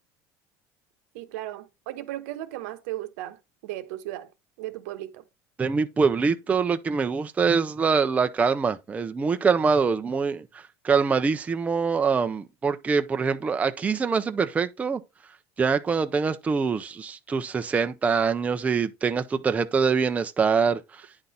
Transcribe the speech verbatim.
Sí, claro. Oye, pero ¿qué es lo que más te gusta de tu ciudad, de tu pueblito? De mi pueblito, lo que me gusta es la, la calma. Es muy calmado, es muy calmadísimo. Am, porque, por ejemplo, aquí se me hace perfecto. Ya cuando tengas tus, tus sesenta años y tengas tu tarjeta de bienestar